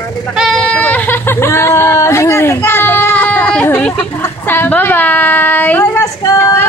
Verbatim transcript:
Bye-bye! Bye, let's go!